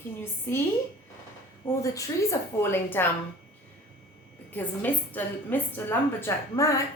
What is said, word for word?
Can you see? All the trees are falling down because Mister Mister Lumberjack Mac